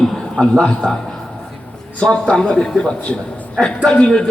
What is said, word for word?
আল্লাহ তাআলা। সব তো আমরা দেখতে পাচ্ছি না, একটা দিনের